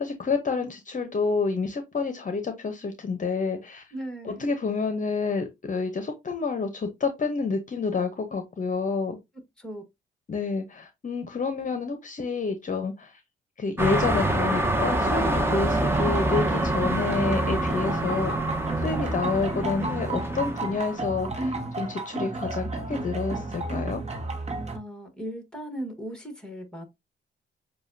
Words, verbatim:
사실 그에 따른 지출도 이미 습관이 자리 잡혔을 텐데 네. 어떻게 보면은 어 이제 속된 말로 줬다 뺏는 느낌도 날 것 같고요. 그쵸. 네. 음 그러면은 혹시 좀 그 예전에 그러니까 수입이 느시 늘기 전에에 비해서 좀 수입이 나오고 난 후에 어떤 분야에서 좀 지출이 가장 크게 늘었을까요? 아 일단은 옷이 제일 많